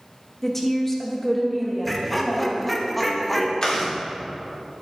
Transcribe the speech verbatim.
The tears of the good Amelia.